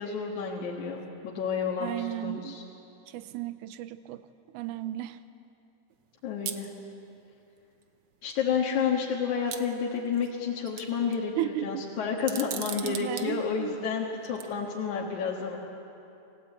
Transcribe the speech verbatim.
Biraz oradan geliyor. Bu doğaya olan Aynen. tutkumuz. Kesinlikle çocukluk önemli. Öyle. İşte ben şu an işte bu hayatı elde edebilmek için çalışmam gerekiyor. Biraz para kazanmam gerekiyor. O yüzden bir toplantım var birazdan.